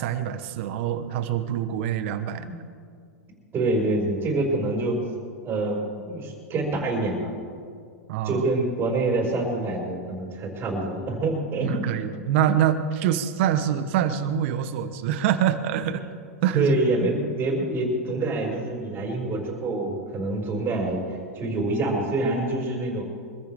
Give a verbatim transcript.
三一百四，然后他说不如国内两百。对对对，这个可能就呃偏大一点吧，就啊，跟国内的三伏牌可能差差不多。那可以，那那就算是算是物有所值。算是对，也没也也总得就是你来英国之后，可能总得就游一下子，虽然就是那种